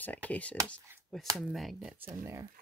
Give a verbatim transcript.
set cases with some magnets in there.